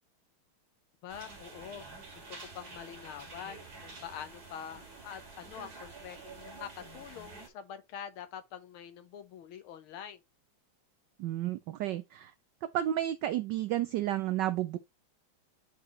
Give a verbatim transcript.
Ba, oo, gusto ko pang malinawan kung paano pa at ano ang konsehong nakakatulong sa barkada kapag may nambubuli online. Hmm, okey. Kapag may kaibigan silang nabubu